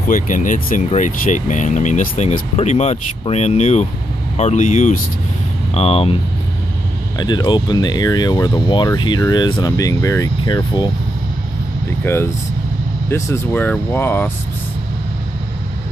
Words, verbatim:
quick, and it's in great shape, man. I mean, this thing is pretty much brand new, hardly used. Um, I did open the area where the water heater is, and I'm being very careful because this is where wasps